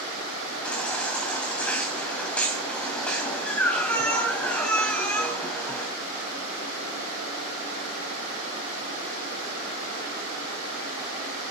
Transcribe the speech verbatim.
(no speech)